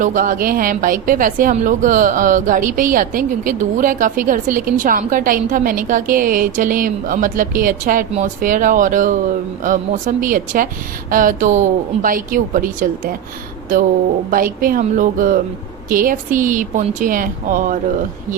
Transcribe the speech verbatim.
लोग आ गए हैं बाइक पे। वैसे हम लोग गाड़ी पे ही आते हैं क्योंकि दूर है काफ़ी घर से, लेकिन शाम का टाइम था, मैंने कहा कि चलें, मतलब कि अच्छा एटमॉस्फेयर है और मौसम भी अच्छा है तो बाइक के ऊपर ही चलते हैं। तो बाइक पे हम लोग के एफ सी पहुँचे हैं और